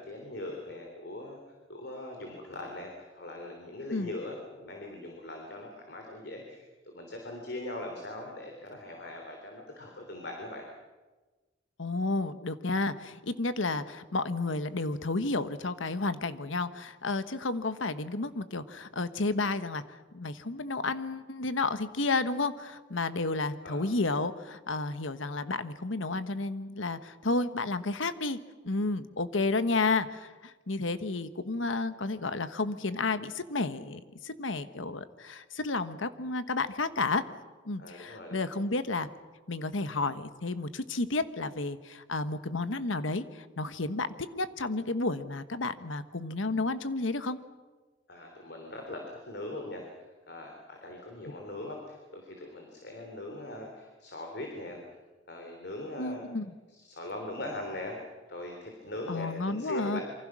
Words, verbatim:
Cái nhựa nè, của của dùng một lần nè, hoặc là là những cái ly Ừm. nhựa á, mình mang đi mình dùng một lần cho nó thoải mái, cho nó dễ. Tụi mình sẽ phân chia nhau làm sao á để cho nó hài hòa và cho nó thích hợp với từng bạn đó bạn. Ồ, được nha. Ít nhất là mọi người là đều thấu hiểu được cho cái hoàn cảnh của nhau, ờ, chứ không có phải đến cái mức mà, kiểu, ờ, chê bai rằng là "Mày không biết nấu ăn" thế nọ thế kia, đúng không? Mà đều là Đúng thấu rồi. hiểu, ờ, hiểu rằng là bạn mình không biết nấu ăn cho nên là "Thôi, bạn làm cái khác đi." Ừm, ô kê đó nha. Như thế thì cũng, ơ, có thể, gọi là, không khiến ai bị sứt mẻ sứt mẻ, kiểu, ờ, sứt lòng các, a, các bạn khác cả. Ừm, Ờ, đúng rồi. bây giờ không biết là mình có thể hỏi thêm một chút chi tiết là về, ờ, một cái món ăn nào đấy nó khiến bạn thích nhất trong những cái buổi mà các bạn mà cùng nhau nấu ăn chung như thế được không? À, tụi mình rất là thích nướng luôn nha. À, ở đây có nhiều Ừm. món nướng lắm, đôi khi tụi mình sẽ nướng, a, sò huyết nè, rồi nướng, a, Ừm. sò long nướng mỡ hành nè, rồi thịt nướng Ờ, nè, thịt nướng ngon quá xiên đó bạn. à.